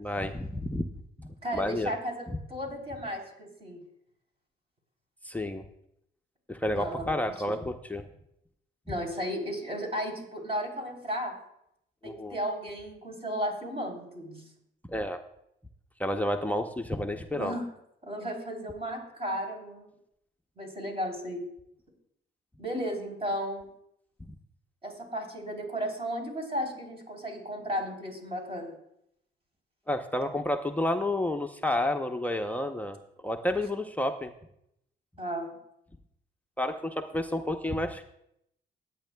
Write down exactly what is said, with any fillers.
Vai. Cara, deixar a Maneiro. casa toda temática, assim. Sim. Vai ficar legal pra Amo, vou caraca, ela vai curtir. curtir. Não, isso aí. eu- Aí, tipo, na hora que ela entrar, tem que ter Uhum. alguém com o celular filmando tudo. É. Porque ela já vai tomar um susto, já vai nem esperando. Ah, ela vai fazer uma cara. Vai ser legal isso aí. Beleza, então, essa parte aí da decoração, onde você acha que a gente consegue comprar num preço bacana? Ah, você dá pra comprar tudo lá no, no Saara, na Uruguaiana, ou até mesmo no shopping. Ah, Claro que no shopping vai ser um pouquinho mais